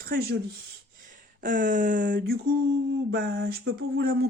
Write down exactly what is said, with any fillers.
très jolie. Euh, du coup, bah, je peux pas vous la montrer.